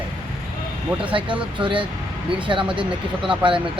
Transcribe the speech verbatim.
Motorcycle चोऱ्या बीड शहरामध्ये नक्कीच होताना पाहायला मिळतात.